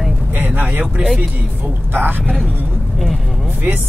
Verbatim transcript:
É, não, eu preferi voltar pra mim, uhum. ver se